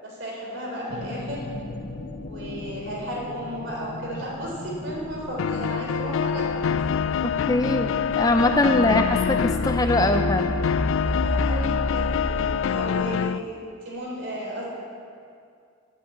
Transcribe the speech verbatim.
بس هيحبها بقى في الآخر وهيحارب أمه بقى وكده. لا بصي فيلم فظيع، أنا عايزة أقوم أتفرج عليه دلوقتي. اوكي، عامة حاسة قصته حلوة اوي فعلا. حلوة قوي بجد. وتيمون آه، قصدي